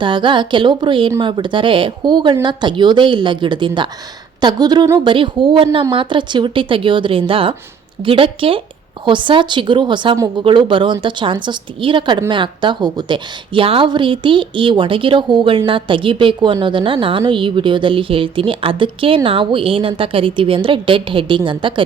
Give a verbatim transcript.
ಇದ್ದಾಗ ಕೆಲವೊಬ್ಬರು ಏನು ಮಾಡಿಬಿಡ್ತಾರೆ, ಹೂಗಳನ್ನ ತೆಗೆಯೋದೇ ಇಲ್ಲ ಗಿಡದಿಂದ. ತೆಗೆದ್ರೂ ಬರೀ ಹೂವನ್ನು ಮಾತ್ರ ಚಿವುಟಿ ತೆಗೆಯೋದ್ರಿಂದ ಗಿಡಕ್ಕೆ ಹೊಸ ಚಿಗುರು ಹೊಸ ಮೊಗ್ಗುಗಳು ಬರೋವಂಥ ಚಾನ್ಸಸ್ ತೀರ ಕಡಿಮೆ ಆಗ್ತಾ ಹೋಗುತ್ತೆ. ಯಾವ ರೀತಿ ಈ ಒಣಗಿರೋ ಹೂಗಳನ್ನ ತೆಗಿಬೇಕು ಅನ್ನೋದನ್ನು ನಾನು ಈ ವಿಡಿಯೋದಲ್ಲಿ ಹೇಳ್ತೀನಿ. ಅದಕ್ಕೆ ನಾವು ಏನಂತ ಕರಿತೀವಿ ಅಂದರೆ ಡೆಡ್ ಹೆಡ್ಡಿಂಗ್ ಅಂತ ಕರಿ